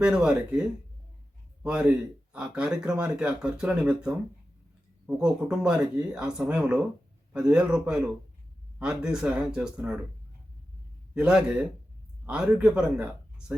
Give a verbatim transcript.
చనిపోయిన వారికి వారి ఆ కార్యక్రమానికి ఆ ఖర్చుల నిమిత్తం ఒక్కో కుటుంబానికి ఆ సమయంలో పదివేల రూపాయలు ఆర్థిక సహాయం చేస్తున్నాడు. ఇలాగే ఆరోగ్యపరంగా